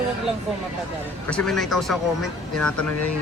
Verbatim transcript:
Huwag lang po matagal. Kasi may nakita ko sa comment, tinatanong nila yung